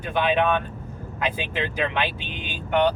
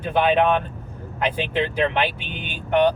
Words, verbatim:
divide on. I think there there might be a,